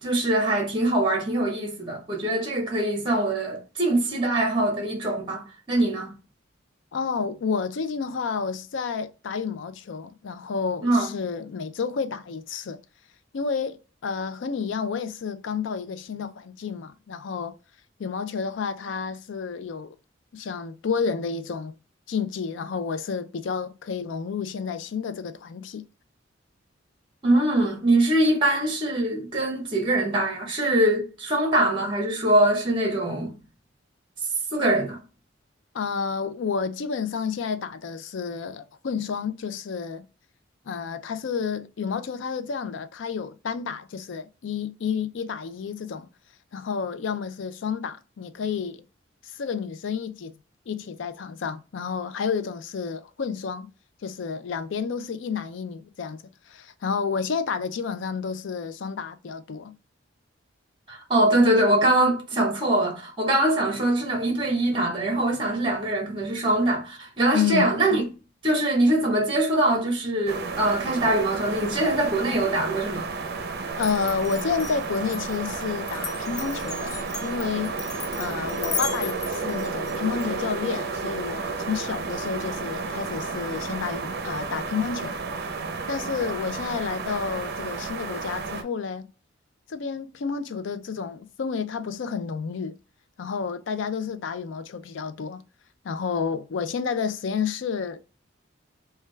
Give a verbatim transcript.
就是还挺好玩儿，挺有意思的。我觉得这个可以算我的近期的爱好的一种吧。那你呢？哦，我最近的话，我是在打羽毛球，然后嗯是每周会打一次，因为呃和你一样，我也是刚到一个新的环境嘛。然后羽毛球的话，它是有像多人的一种竞技，然后我是比较可以融入现在新的这个团体。嗯，你是一般是跟几个人打呀？是双打吗？还是说是那种四个人的？呃，我基本上现在打的是混双，就是，呃，它是羽毛球，它是这样的，它有单打，就是一一一打一这种，然后要么是双打，你可以四个女生一起一起在场上，然后还有一种是混双，就是两边都是一男一女这样子，然后我现在打的基本上都是双打比较多。哦，对对对，我刚刚想错了，我刚刚想说是那种一对一打的，然后我想是两个人可能是双打，原来是这样。嗯。那你就是你是怎么接触到就是呃开始打羽毛球的？你之前在国内有打过是吗？呃，我之前在国内其实是打乒乓球的，因为呃，我爸爸也是那种乒乓球教练，所以我从小的时候就是开始是先打羽啊、打乒乓球。但是我现在来到这个新的国家之后嘞，这边乒乓球的这种氛围它不是很浓郁，然后大家都是打羽毛球比较多。然后我现在的实验室